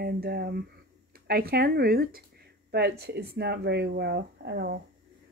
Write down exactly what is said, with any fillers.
And um, I can root, but it's not very well at all.